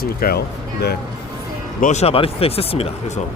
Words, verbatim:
있을까요? 네, 러시아 마리스텍 셌습니다. 그래서